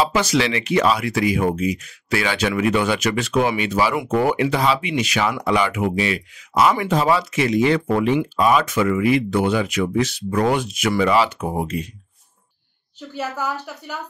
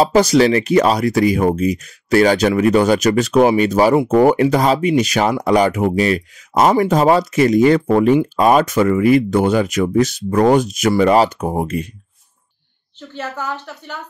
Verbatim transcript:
वापस लेने की आखिरी तारीख होगी। तेरह जनवरी दो हजार चौबीस को उम्मीदवारों को इंतखाबी निशान अलाट होंगे। आम इंतखाबात के लिए पोलिंग आठ फरवरी दो हजार चौबीस बरोज जुमेरात को होगी। शुक्रिया काश। तफसीलात